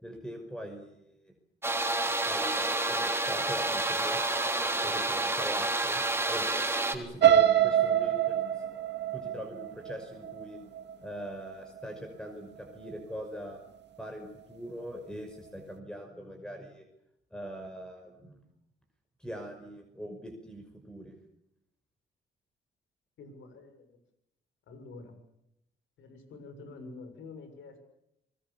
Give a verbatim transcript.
del tempo hai, pensi che in questo momento tu ti trovi in un processo in cui uh, stai cercando di capire cosa fare in futuro e se stai cambiando magari uh, piani o obiettivi futuri? Allora, per rispondere alla tua domanda, prima mi hai chiesto